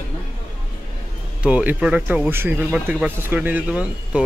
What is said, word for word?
তো এই প্রোডাক্টটা অবশ্যই ইমেল মার্ট থেকে পারচেস করে নিয়ে যেতে পারেন। তো